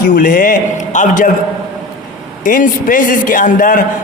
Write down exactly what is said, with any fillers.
Molecule है। अब जब इन स्पेसेस के अंदर